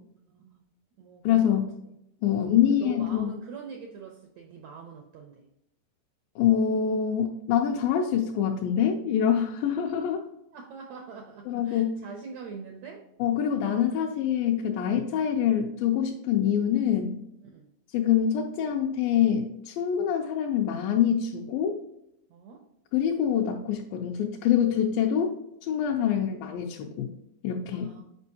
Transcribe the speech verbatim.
그래서 어, 너 언니도 마음은 그런 얘기 들었을 때 네 마음은 어떤데? 어, 나는 잘할 수 있을 것 같은데? 이러, 그러고 자신감 있는데? 어, 그리고 나는 사실 그 나이 차이를 두고 싶은 이유는 응. 지금 첫째한테 충분한 사랑을 많이 주고 어? 그리고 낳고 싶거든. 둘, 그리고 둘째도 충분한 사랑을 많이 주고 이렇게 아,